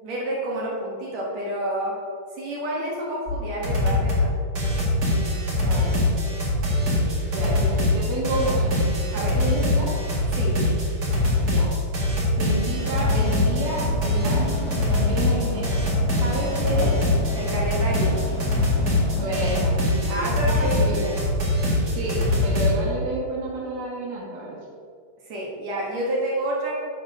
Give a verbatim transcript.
Verde como los puntitos, pero sí, igual eso confundía, es verdad, es verdad. Yo tengo, a ver, ¿qué digo? Sí. Significa el día, el año, también el mes. ¿Sabes qué? El calendario. Bueno, ah, pero muy bien. Sí, pero igual yo tengo buena para la adivinanza. Sí, ya, yo te tengo otra.